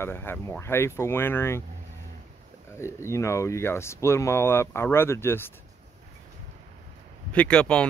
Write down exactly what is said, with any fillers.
Gotta have more hay for wintering. Uh, you know, you gotta split them all up. I'd rather just pick up on